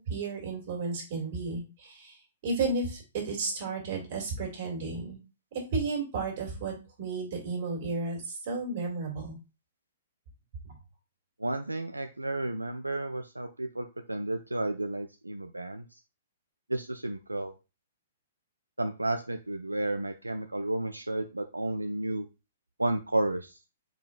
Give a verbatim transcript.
peer influence can be. Even if it is started as pretending, it became part of what made the emo era so memorable. One thing I clearly remember was how people pretended to idolize emo bands just to seem cool. Some classmates would wear My Chemical Romance shirt but only knew one chorus.